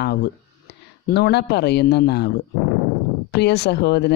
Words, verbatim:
നാവ്, നുണ പറയുന്ന നാവ്. പ്രിയ സഹോദരൻ